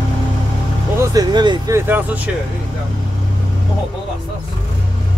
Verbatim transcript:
O da dediğine verip, veteran söz şey veriyor. O, o basas.